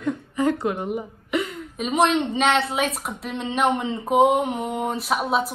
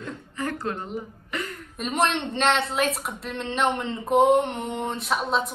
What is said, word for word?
هاكل الله. المهم بنات الله يتقبل منا ومنكم، وان شاء الله